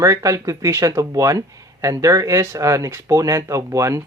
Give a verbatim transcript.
numerical coefficient of one, and there is an exponent of one